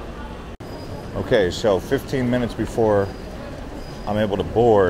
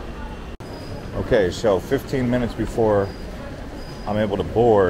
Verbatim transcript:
Okay, so fifteen minutes before I'm able to board,